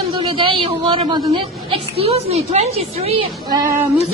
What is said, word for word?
До людей і говоримо до них, excuse me, twenty-three uh,